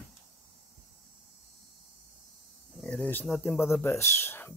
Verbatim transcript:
It is nothing but the best.